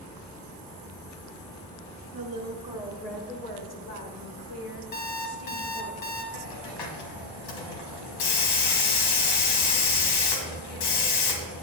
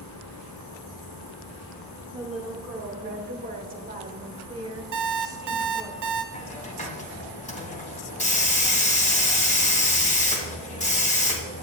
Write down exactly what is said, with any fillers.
The little girl read the words aloud in a clear, distinct voice.